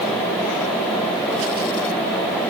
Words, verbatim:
(no speech)